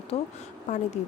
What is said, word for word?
পানি দিব।